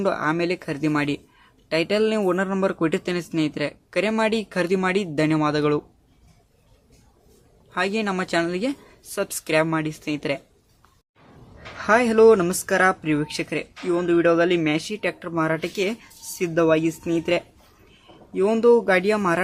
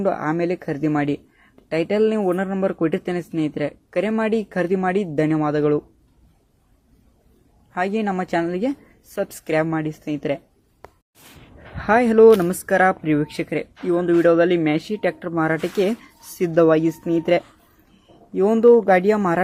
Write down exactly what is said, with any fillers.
ಆಮೇಲೆ ಖರೀದಿ ಮಾಡಿ. ಟೈಟಲ್ ನೀವು ಓನರ್ ನಂಬರ್ ಕೊಟ್ಟಿರ್ತೇನೆ ಸ್ನೇಹಿತರೆ. ಕರೆ ಮಾಡಿ ಖರೀದಿ ಮಾಡಿ. ಧನ್ಯವಾದಗಳು. ಹಾಗೆ ನಮ್ಮ ಚಾನಲ್ಗೆ ಸಬ್ಸ್ಕ್ರೈಬ್ ಮಾಡಿ ಸ್ನೇಹಿತರೆ. ಹಾಯ್ ಹಲೋ ನಮಸ್ಕಾರ ಪ್ರಿಯ ವೀಕ್ಷಕರೇ. ಈ ಒಂದು ವಿಡಿಯೋದಲ್ಲಿ ಮ್ಯಾಸಿ ಟ್ರ್ಯಾಕ್ಟರ್ ಮಾರಾಟಕ್ಕೆ ಸಿದ್ಧವಾಗಿ ಸ್ನೇಹಿತರೆ. ಈ ಒಂದು ಗಾಡಿಯ ಮಾರಾಟ